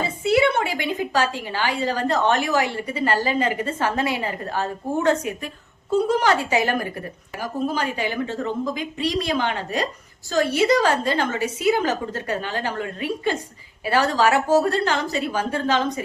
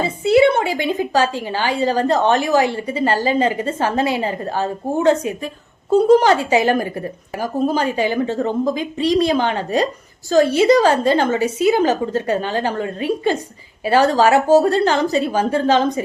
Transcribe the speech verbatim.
சீரமுடைய benefit பாத்தீங்கன்னா இதுல வந்து ஆலிவ் ஆயில் இருக்குது, நல்லெண்ணெய் இருக்குது, சந்தன எண்ணெய் இருக்குது, அது கூட சேர்த்து குங்குமாதி தைலம் இருக்குது. குங்குமாதி தைலம்ன்றது ரொம்பவே பிரீமியமானது. ஸோ இது வந்து நம்மளுடைய சீரம்ல கொடுத்துருக்கிறதுனால நம்மளோட ரிங்கிள்ஸ் ஏதாவது வரப்போகுதுன்னாலும் சரி, வந்திருந்தாலும் சரி,